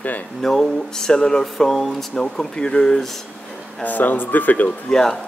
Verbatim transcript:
Okay. No cellular phones, no computers. Uh, Sounds difficult. Yeah.